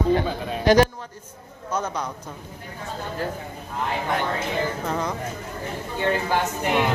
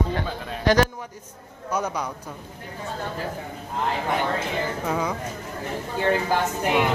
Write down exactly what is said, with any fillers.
And then what it's all about? Uh-huh. Here in Boston.